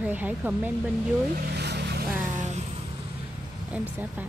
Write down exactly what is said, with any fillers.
thì hãy comment bên dưới và em sẽ phản